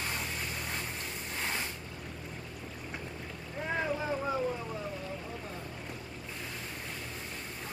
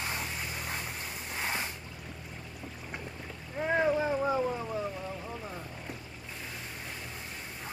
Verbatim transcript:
Whoa, whoa, whoa, whoa, whoa, whoa, hold on.